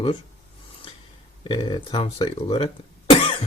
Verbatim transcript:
olur. E, tam sayı olarak